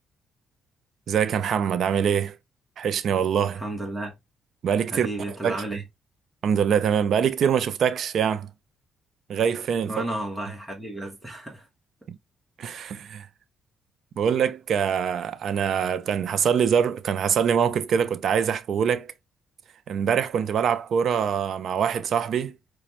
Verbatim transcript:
ازيك يا محمد عامل ايه؟ وحشني والله. الحمد لله. بقالي كتير ما حبيبي، انت اللي عامل شفتكش. ايه؟ الحمد لله تمام، بقالي كتير ما شفتكش يعني. غايب فين الفترة؟ وانا والله حبيبي بس. بقول لك آه، انا كان حصل لي زر كان حصل لي موقف كده، كنت عايز احكيه لك. امبارح كنت بلعب كورة مع واحد صاحبي.